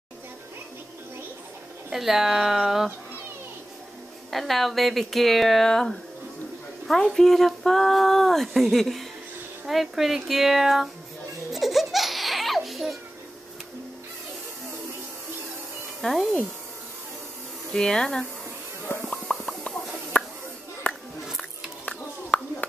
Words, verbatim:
Hello. Hello, baby girl. Hi, beautiful. Hi, pretty girl. Hi, Gianna.